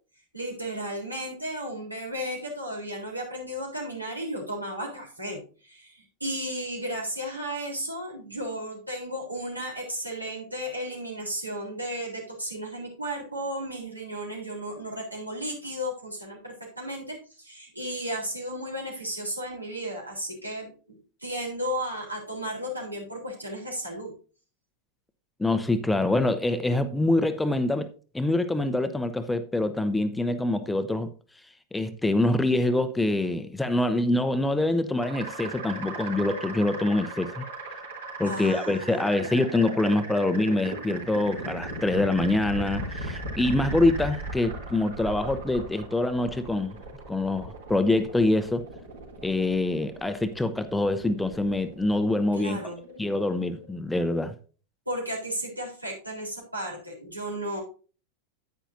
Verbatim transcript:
Literalmente un bebé que todavía no había aprendido a caminar y yo tomaba café. Y gracias a eso yo tengo una excelente eliminación de, de toxinas de mi cuerpo, mis riñones yo no, no retengo líquido, funcionan perfectamente y ha sido muy beneficioso en mi vida, así que tiendo a, a tomarlo también por cuestiones de salud. No, sí, claro. Bueno, e- es, muy recomendable, es muy recomendable tomar café, pero también tiene como que otros, este, unos riesgos que, o sea, no, no, no deben de tomar en exceso tampoco. Yo lo, to- yo lo tomo en exceso, porque a veces, a veces yo tengo problemas para dormir, me despierto a las tres de la mañana, y más ahorita que como trabajo de, de toda la noche con, con los proyectos y eso, eh, a veces choca todo eso, entonces me, no duermo bien Claro, cuando quiero dormir, de verdad. porque a ti sí te afecta en esa parte, yo no.